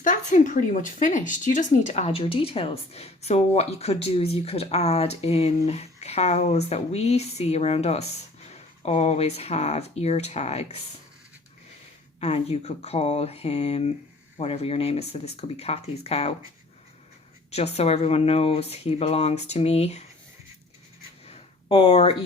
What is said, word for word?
that's him pretty much finished. You just need to add your details. So what you could do is you could add in cows that we see around us always have ear tags, and you could call him whatever your name is. So this could be Kathy's cow, just so everyone knows he belongs to me. Or